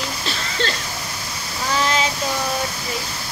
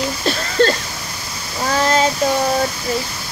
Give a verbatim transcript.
One, two, three.